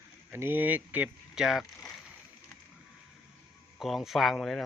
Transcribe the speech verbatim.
อันนี้เก็บจากกองฟางมาเลยนะ